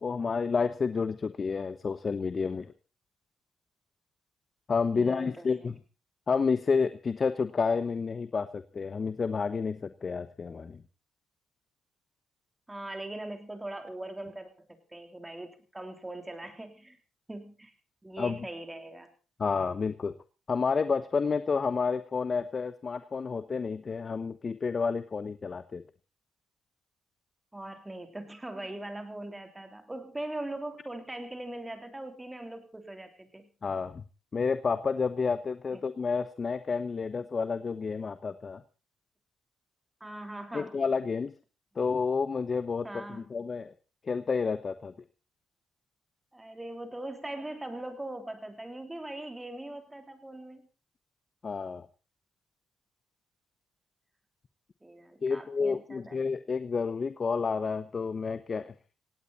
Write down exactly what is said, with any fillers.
वो हमारी लाइफ से जुड़ चुकी है सोशल मीडिया में। हम बिना इससे हम इसे पीछा छुटकारे नहीं, नहीं पा सकते, हम इसे भाग ही नहीं सकते आज के ज़माने में। हाँ, लेकिन हम इसको थोड़ा ओवरकम कर सकते हैं कि भाई कम फोन चलाएं। ये अब सही रहेगा। हाँ बिल्कुल, हमारे बचपन में तो हमारे फ़ोन ऐसे स्मार्टफ़ोन होते नहीं थे, हम कीपैड वाले फ़ोन ही चलाते थे। और नहीं तो क्या, वही वाला फोन रहता था, उसमें भी हम लोग को थोड़े टाइम के लिए मिल जाता था, उसी में हम लोग खुश हो जाते थे। हाँ, मेरे पापा जब भी आते थे तो मैं स्नैक एंड लेडर्स वाला जो गेम आता था, हाँ हाँ हाँ एक वाला गेम्स, तो वो मुझे बहुत पसंद हाँ। था, मैं खेलता ही रहता था भी। अरे वो तो उस टाइम पे सब लोग को वो पसंद था, क्योंकि वही गेम ही होता था फोन में। हाँ, जी यार, ये काफी तो अच्छा था। मुझे एक ज़रूरी कॉल आ रहा है, तो मैं क्या